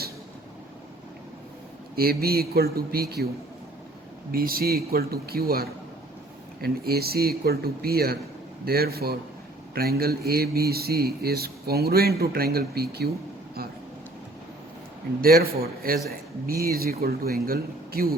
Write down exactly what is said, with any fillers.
A B equal to P Q, B C equal to Q R, and A C equal to P R. Therefore, triangle A B C is congruent to triangle P Q R, and therefore as B is equal to angle Q